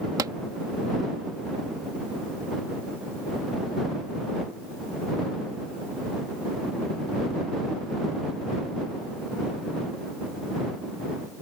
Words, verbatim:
(no speech)